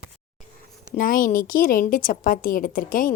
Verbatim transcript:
நான் இன்றைக்கி ரெண்டு சப்பாத்தி எடுத்திருக்கேன்.